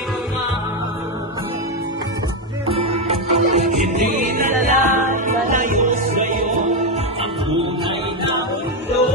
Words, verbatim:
Hindi na lalayo sa'yo ang buhay na mundo.